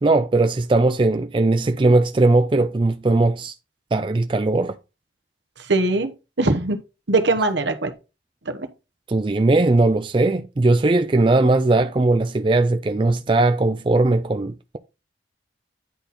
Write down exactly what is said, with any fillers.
No, pero si estamos en, en ese clima extremo, pero pues nos podemos dar el calor. Sí. ¿De qué manera? Cuéntame. Tú dime, no lo sé. Yo soy el que nada más da como las ideas de que no está conforme con...